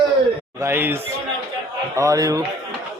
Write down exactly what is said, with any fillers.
Guys, how are you?